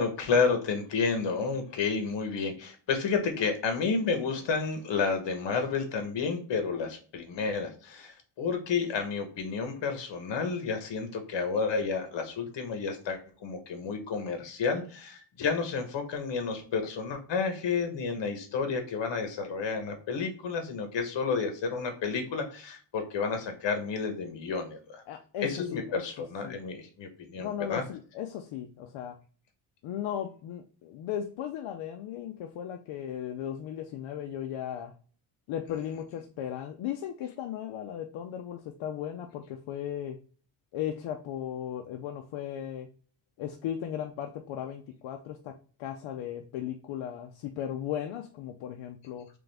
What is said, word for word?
Oh, claro, te entiendo. Okey, muy bien. Pues fíjate que a mí me gustan las de Marvel también, pero las primeras, porque a mi opinión personal, ya siento que ahora ya las últimas ya están como que muy comercial, ya no se enfocan ni en los personajes, ni en la historia que van a desarrollar en la película, sino que es solo de hacer una película porque van a sacar miles de millones, ¿verdad? Ah, Esa eso es mi sí, eso persona sí. eh, mi mi No, opinión, no, no, ¿verdad? sí, eso sí, o sea, no, mm, después de la de Endgame, que fue la que de dos mil diecinueve yo ya le perdí mucha esperanza. Dicen que esta nueva, la de Thunderbolts, está buena porque fue hecha por, eh, bueno, fue escrita en gran parte por A veinticuatro, esta casa de películas hiper buenas, como por ejemplo